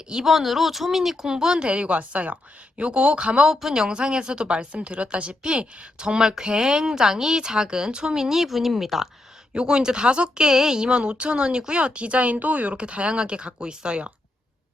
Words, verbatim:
이 번으로 초미니 콩분 데리고 왔어요. 요거 가마오픈 영상에서도 말씀드렸다시피 정말 굉장히 작은 초미니 분입니다. 요거 이제 다섯 개에 이만 오천 원이고요. 디자인도 이렇게 다양하게 갖고 있어요.